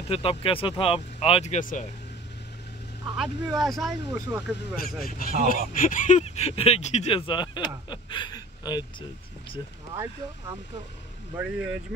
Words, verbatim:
थे तब कैसा था, अब आज कैसा है? आज भी वैसा ही, उस वक्त भी वैसा ही था। एक ही जैसा। अच्छा अच्छा। आज तो हम तो बड़ी एज में